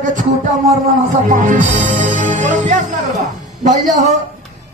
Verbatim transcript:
छूटा मारना सब भैया हो